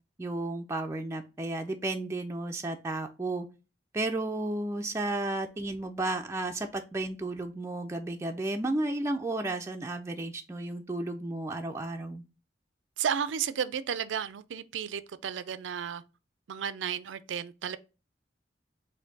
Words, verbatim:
yung power nap kaya depende 'no sa tao. Pero sa tingin mo ba, ah, sapat ba yung tulog mo gabi-gabi? Mga ilang oras on average 'no yung tulog mo araw-araw? Sa akin sa gabi talaga ano, pinipilit ko talaga na mga nine or ten tala